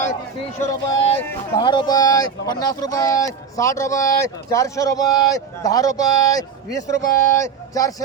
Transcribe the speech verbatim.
तीनशे रुपये, दहा रुपये, पन्नास रुपये, साठ रुपये, चारशे रुपये, दहा रुपये, वीस रुपये, चारशे